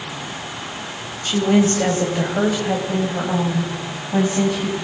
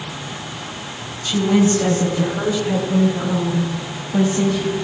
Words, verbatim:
She winced as if the hurt had been her own, when sentient